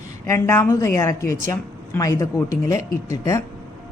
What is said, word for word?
രണ്ടാമത് തയ്യാറാക്കി വെച്ച മൈദ കോട്ടിങ്ങിൽ ഇട്ടിട്ട്